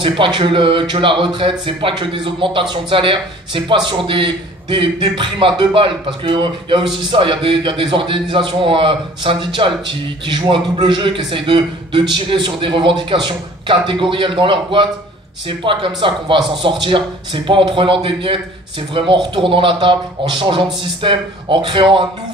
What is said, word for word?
c'est pas que, le, que la retraite, c'est pas que des augmentations de salaire, c'est pas sur des, des, des primes à deux balles, parce que il euh, y a aussi ça, il y a des, y a des organisations euh, syndicales qui, qui jouent un double jeu, qui essayent de, de tirer sur des revendications catégorielles dans leur boîte. C'est pas comme ça qu'on va s'en sortir, c'est pas en prenant des miettes, c'est vraiment en retournant la table, en changeant de système, en créant un nouveau